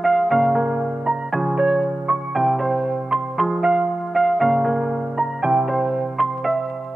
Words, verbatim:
(no speech)